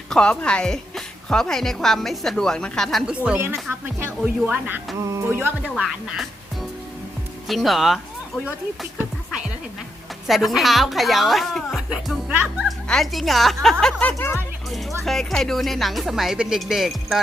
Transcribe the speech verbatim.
ขออภัยขออภัยในความไม่สะดวกนะคะท่านผู้ชมโอเลี้ยงนะครับไม่ใช่โอยัวนะโอยัวมันจะหวานนะจริงเหรอโอยัวที่พี่ก็ใส่แล้วเห็นไหมใส่ถุงเท้าเขย่าใส่ถุงเท้าอ่ะจริงเหรอเคยเคยดูในหนังสมัยเป็นเด็กๆตอน